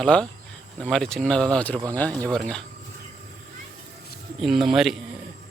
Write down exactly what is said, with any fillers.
நல்லா இந்த மாதிரி சின்னதாக தான் வச்சுருப்பாங்க. இங்கே பாருங்கள், இந்த மாதிரி